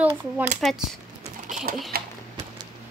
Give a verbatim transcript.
Over one pets. Okay.